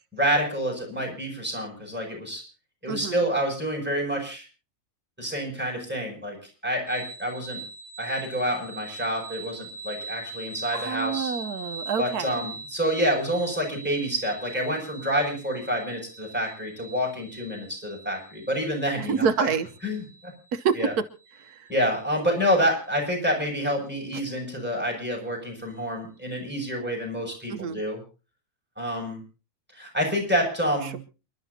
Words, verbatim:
radical as it might be for some, because like it was it was Mhm. still I was doing very much the same kind of thing. Like I I I wasn't I had to go out into my shop. It wasn't like actually inside the house. Oh, But okay. um so yeah, it was almost like a baby step. Like I went from driving forty-five minutes to the factory to walking two minutes to the factory. But even then, you know. Nice. Yeah. Yeah, um, but no, that I think that maybe helped me ease into the idea of working from home in an easier way than most people Mhm. do. Um, I think that, Sure. um